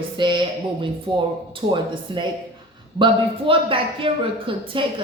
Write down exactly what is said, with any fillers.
sad moving forward toward the snake. But before Bagheera could take a